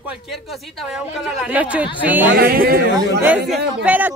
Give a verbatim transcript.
Cualquier cosita, voy a buscar la lana. Los chuchis. Pero